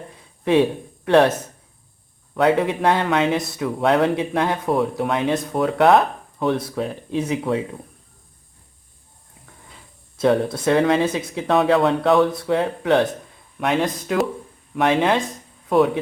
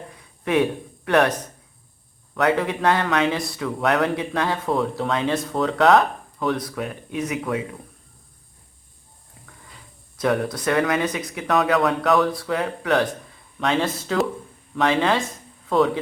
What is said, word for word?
फिर plus Y to कितना है माइनस टू, वाई वन कितना है फोर, तो माइनस फोर का whole square is equal to, चलो तो सेवन माइनस सिक्स कितना हो गया वन का whole square plus minus two minus four